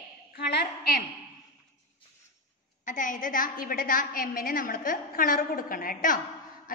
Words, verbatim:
Colour M. അതായത് ദാ ഇവിടെ ദാ എമ്മിന് നമ്മൾക്ക് കളർ കൊടുക്കണം കേട്ടോ.